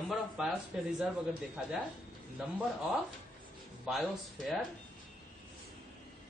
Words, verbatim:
number of biosphere reserve अगर देखा जाए, नंबर ऑफ बायोस्फीयर